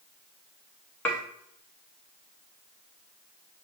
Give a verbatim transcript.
(no speech)